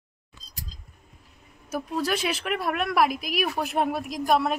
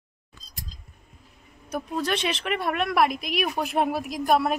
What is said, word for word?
তো পুজো শেষ করে ভাবলাম বাড়িতে গিয়ে উপোস ভাঙবো, কিন্তু আমার